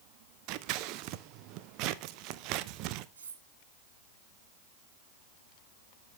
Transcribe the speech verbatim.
(no speech)